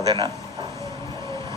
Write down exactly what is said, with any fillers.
දෙන